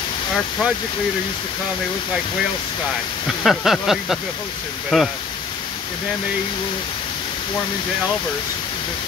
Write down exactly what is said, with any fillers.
Our project leader used to call them, they look like whale snot, floating in the ocean. But, uh, and then they will form into elvers.